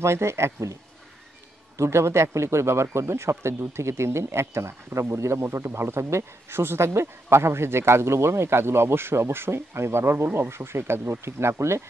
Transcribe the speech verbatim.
পানিতে এক মিলি দুধটার মধ্যে এক মিলি করে ব্যবহার করবেন সপ্তাহে দু থেকে তিন দিন একটানা। আপনার মুরগিরা মোটামুটি ভালো থাকবে, সুস্থ থাকবে। পাশাপাশি যে কাজগুলো বলবেন এই কাজগুলো অবশ্যই অবশ্যই আমি বারবার বলবো অবশ্যই এই কাজগুলো ঠিক না করলে